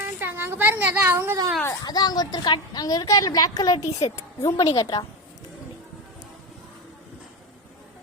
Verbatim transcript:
அங்க பாருங்க, அதான் அவங்க தான். அதான் அங்க ஒருத்தர் கட் அங்க இருக்காருல black colour T shirt. Zoom பண்ணி காட்டுறா.